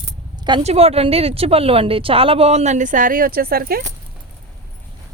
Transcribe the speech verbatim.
Kanchi border అండి, rich పళ్ళు అండి, చాలా బాగుందండి శారీ వచ్చేసరికి.